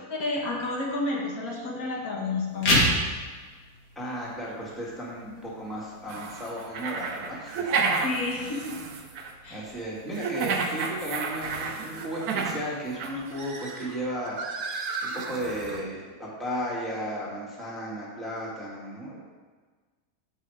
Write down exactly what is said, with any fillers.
Eh, acabo de comer, que son las cuatro de la tarde en España. Ah, claro, pues ustedes están un poco más avanzados en hora, ¿verdad? Sí. Así es. Mira que estoy preparando un jugo especial, que es un jugo pues, que lleva un poco de papaya, manzana, plátano, ¿no?